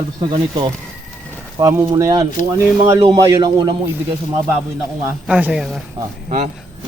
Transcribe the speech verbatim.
Tapos na ganito, pamo mo na yan. Kung ano yung mga luma, yun ang una mong ibigay sa mga baboy na kunga. Ah, sige na. Ah, ha?